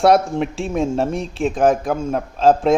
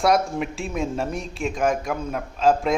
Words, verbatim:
साथ मिट्टी में नमी के कम